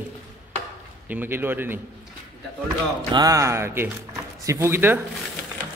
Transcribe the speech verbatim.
lima kilo ada ni. Tak tolong. Ha, okey. Sifu kita